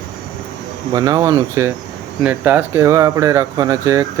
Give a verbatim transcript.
બનાવવાનું છે અને ટાસ્ક એવા આપણે રાખવાના છે કે